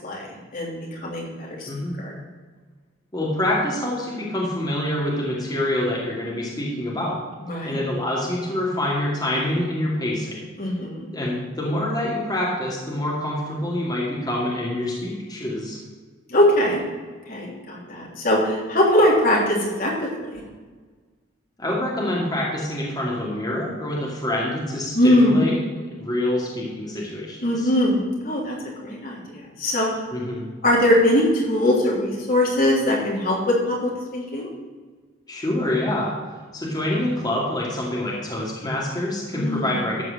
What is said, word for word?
play in becoming a better Mhm. speaker? Well, practice helps you become familiar with the material that you're going to be speaking about, and Right. it allows you to refine your timing and your pacing. Mhm. And the more that you practice, the more comfortable you might become in your speeches. Okay. Okay, got that. So, how can I practice effectively? I would recommend practicing in front of a mirror or with a friend to Mm. stimulate real speaking situations. Mhm. Oh, that's a great idea. So, Mhm. are there any tools or resources that can help with public speaking? Sure, yeah. So joining a club like something like Toastmasters can provide Mm.